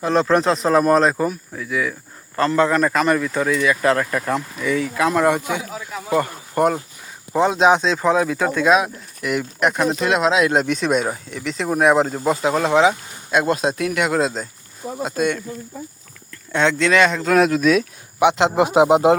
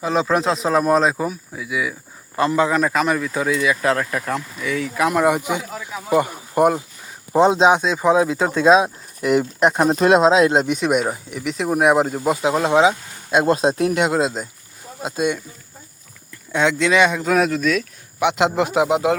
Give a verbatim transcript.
Hello friends, আসসালামু আলাইকুম। এই যে পাম বাগানে কামের ভিতরে এই যে একটা আর একটা কাম, এই কামরা হচ্ছে ফল ফল যা আছে এই ফলের ভিতর থেকে এই একখানে থইলে ভরা এগুলো বিসি বাইর হয়। এই বিসিগুলো আবার যে বস্তা করলে ভরা এক বস্তায় তিন টাকা করে দেয়। তাতে একদিনে একজনে যদি পাঁচ সাত বস্তা বা দশ